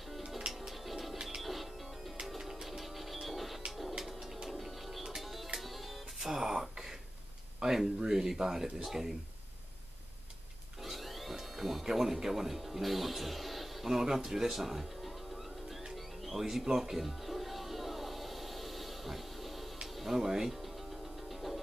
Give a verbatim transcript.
Fuck. I am really bad at this game. Right, come on, get one in, get one in. You know you want to. Oh no, I'm going to have to do this, aren't I? Oh, easy blocking. Right. Run away.